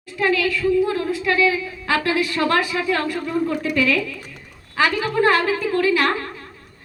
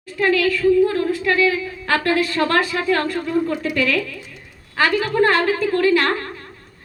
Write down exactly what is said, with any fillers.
অনুষ্ঠানে এই সুন্দর অনুষ্ঠানের আপনাদের সবার সাথে অংশগ্রহণ করতে পেরে। আমি কখনো আবৃত্তি করি না,